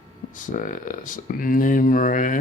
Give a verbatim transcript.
So, so numerous.